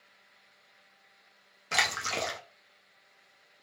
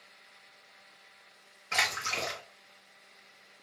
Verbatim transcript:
(no speech)